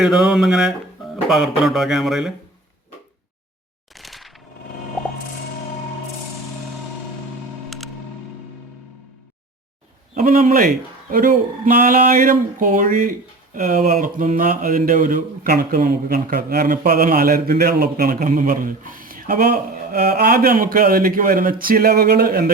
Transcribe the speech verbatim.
ഇതൊന്നിങ്ങനെ പകർത്തണം കേട്ടോ ക്യാമറയിൽ. അപ്പം നമ്മളെ ഒരു നാലായിരം കോഴി വളർത്തുന്ന അതിൻ്റെ ഒരു കണക്ക് നമുക്ക് കണക്കാക്കാം. കാരണം ഇപ്പോൾ അത് നാലായിരത്തിൻ്റെ ഉള്ള കണക്കാണെന്നും പറഞ്ഞു. അപ്പോൾ ആദ്യം നമുക്ക് അതിലേക്ക് വരുന്ന ചിലവുകൾ എന്തൊക്കെ